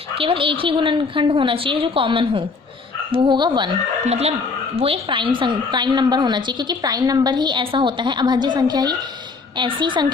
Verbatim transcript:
केवल एक ही गुणनखंड होना चाहिए जो कॉमन हो, वो होगा वन, मतलब वो एक प्राइम प्राइम नंबर होना चाहिए, क्योंकि प्राइम नंबर ही ऐसा होता है, अभाज्य संख्या ही ऐसी संख्या